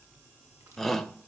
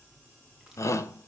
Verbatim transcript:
(no speech)